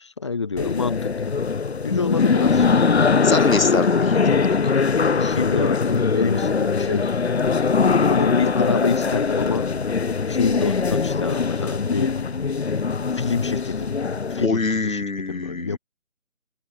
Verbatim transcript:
Saygı duyuyorum. Mantıklı. Gücü olabilir aslında. Sen ne isterdin? Çok şimdi aklıma hepsi mesela bir araba isterdim ama şeyde olmak istemem mesela bir film şirketi. Film Oy. şirketi böyle